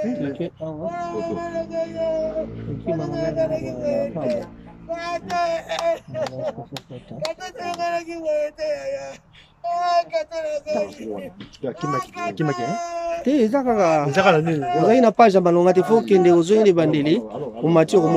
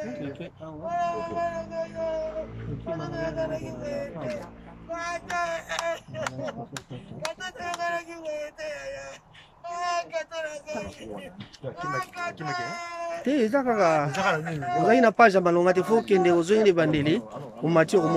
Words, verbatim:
Sakit Allah. Iki mangga ada apa? Kata lagi boleh ya. Kata lagi. Ya kima kima ke? Ti zaka ga. Zaka ni. Uzaina paja malonga tifuki ndi uzuni bandili. Umachi